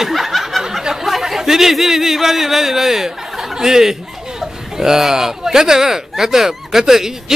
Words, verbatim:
Sini, sini, sini, mari, mari, mari. Ni. Ah, kata, kata, kata.